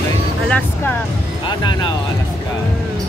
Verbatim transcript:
Alaska. Ah, no, no, Alaska. Mm.